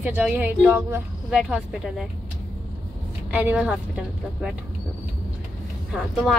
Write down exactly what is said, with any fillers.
के जाओ, ये डॉग वेट हॉस्पिटल है, एनिमल हॉस्पिटल मतलब वेट। हाँ तो वहाँ